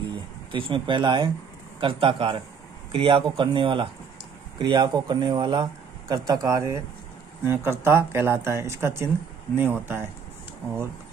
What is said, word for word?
तो इसमें पहला है कर्ता कारक, क्रिया को करने वाला, क्रिया को करने वाला कर्ता कार्य कर्ता कहलाता है, इसका चिन्ह ने होता है। और